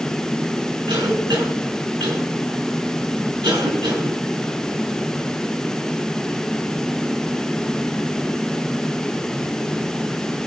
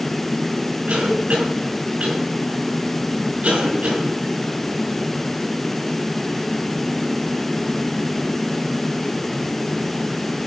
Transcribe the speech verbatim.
(no speech)